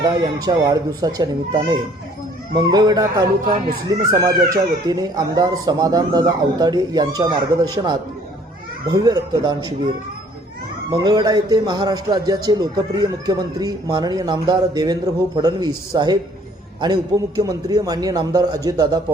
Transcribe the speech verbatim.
यांच्या वाढदिवसाच्या निमित्ताने मंगळवेढा तालुका मुस्लिम समाजाच्या वतीने आमदार समाधानदादा अवताडे यांच्या मार्गदर्शनात भव्य रक्तदान शिबिर। मंगळवेढा येथे महाराष्ट्र राज्याचे लोकप्रिय मुख्यमंत्री माननीय नामदार देवेंद्रभाऊ फडणवीस साहेब आणि उपमुख्यमंत्री माननीय नामदार अजितदादा